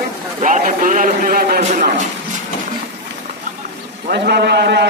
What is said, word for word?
వాటిని తీయాల్సిందిగా కోరుతున్నాం. మహేష్ బాబు గారు